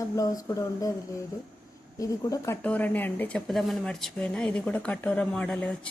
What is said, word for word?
Blouse కూడా ఉండే అది లేదు. ఇది కూడా కటోరానే అండి, చెప్పదామని మర్చిపోయినా. ఇది కూడా కటోరా మోడలే వచ్చి